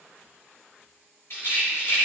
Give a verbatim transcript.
(no speech)